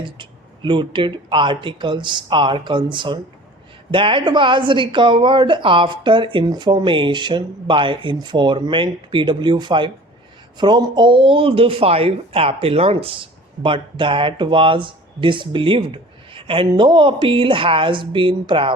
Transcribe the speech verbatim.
looted articles are concerned, that was recovered after information by informant P W five from all the five appellants, but that was disbelieved and no appeal has been prevailed.